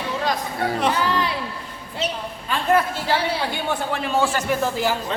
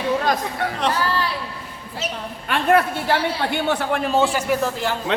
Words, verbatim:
Oras. Ay. Ang grass gigamit paghimo sa kwan yung Moses beto tiyang